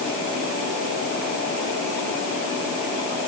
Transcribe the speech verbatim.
(no speech)